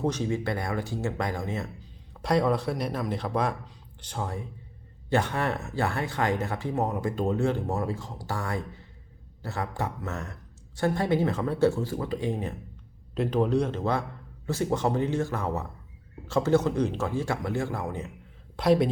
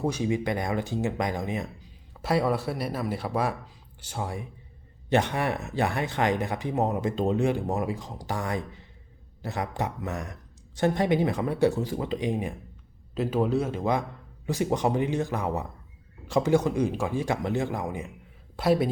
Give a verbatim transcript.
คู่ชีวิตไปแล้วแล้วทิ้งกันไปแล้วเนี่ยไพ่ Oracle แนะนำเลยครับว่าช้อยอย่าให้อย่าให้ใครนะครับที่มองเราเป็นตัวเลือกหรือมองเราเป็นของตายนะครับกลับมาฉันไพ่เป็นที่หมายความว่าเกิดคุณรู้สึกว่าตัวเองเนี่ยเป็นตัวเลือกหรือว่ารู้สึกว่าเขาไม่ได้เลือกเราอ่ะเขาไปเลือกคนอื่นก่อนที่จะกลับมาเลือกเราเนี่ยไพ่เป็น